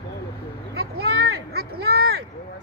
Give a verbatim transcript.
Học ngoài, học ngoài.